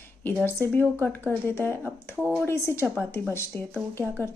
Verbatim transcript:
इधर से भी वो कट कर देता है। अब थोड़ी सी चपाती बचती है तो वो क्या करता